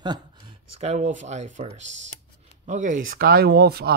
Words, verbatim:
Skywolf Eye first. Okay, Skywolf